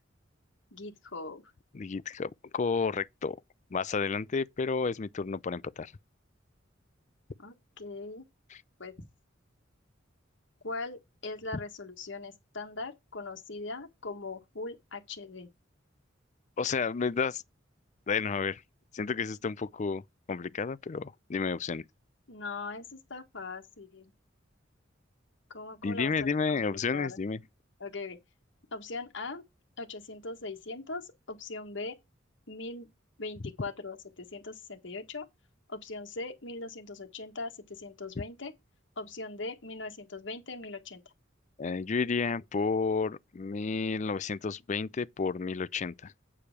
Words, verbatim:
GitHub. GitHub. Correcto. Más adelante, pero es mi turno para empatar. Ok, pues, ¿cuál es la resolución estándar conocida como Full H D? O sea, me das... Bueno, a ver, siento que eso está un poco complicada, pero dime opciones. No, eso está fácil. ¿Cómo, Y cómo lo vas dime, a dime opciones, complicar? dime. Ok, ok. Opción A, ochocientos seiscientos. Opción B, mil veinticuatro setecientos sesenta y ocho. Opción C, mil doscientos ochenta setecientos veinte. Opción D, mil novecientos veinte mil ochenta. Eh, yo iría por mil novecientos veinte por mil ochenta.